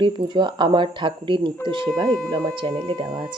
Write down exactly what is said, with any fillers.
পুজো, আমার ঠাকুরের নিত্য সেবা, এগুলো আমার চ্যানেলে দেওয়া আছে।